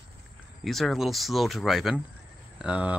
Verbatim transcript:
These are a little slow to ripen. Uh,